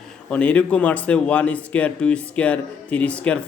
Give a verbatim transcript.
কারণ এরকম আসছে one square two square three square